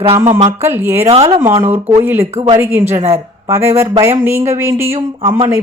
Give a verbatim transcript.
கிராம மக்கள் ஏராளமானோர் கோயிலுக்கு வருகின்றனர். பகைவர் பயம் நீங்க வேண்டியும் அம்மனை